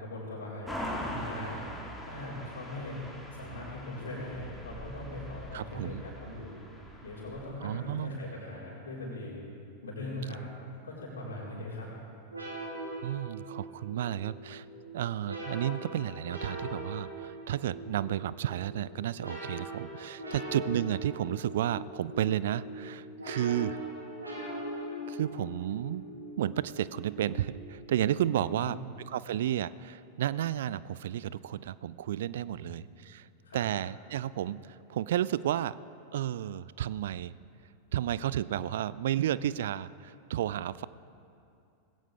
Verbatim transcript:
คนตัวอะไรครับผมอ๋ออืมขอบคุณมากเลยครับเอ่ออันนี้มันก็เป็นหลายๆแนวทางที่แบบว่าถ้าเกิดนำไปปรับใช้แล้วเนี่ยก็น่าจะโอเคนะครับผมแต่จุดหนึ่งอะที่ผมรู้สึกว่าผมเป็นเลยนะคือคือผมเหมือนปฏิเสธคนไม่เป็นแต่อย่างที่คุณบอกว่าด้วยความ friendly อะณหน้างานอะผม friendly กับทุกคนนะผมคุยเล่นได้หมดเลยแต่เนี่ยครับผมผมแค่รู้สึกว่าเออทำไมทำไมเขาถึงแบบว่าไม่เลือกที่จะโทรหาฝ